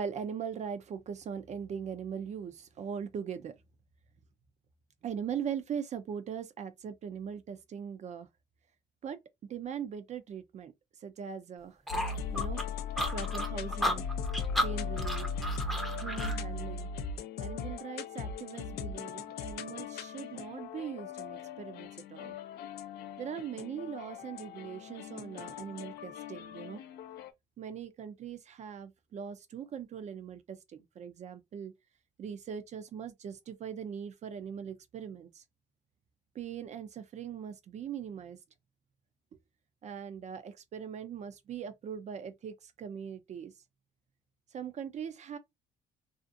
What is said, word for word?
while animal rights focus on ending animal use altogether. Animal welfare supporters accept animal testing uh, but demand better treatment, such as uh, you know proper housing, pain relief, human handling. Animal rights activists believe animals should not be used in experiments at all. There are many laws and regulations on uh, animal testing. You know, many countries have laws to control animal testing. For example, researchers must justify the need for animal experiments. Pain and suffering must be minimized, and uh, experiment must be approved by ethics communities. Some countries have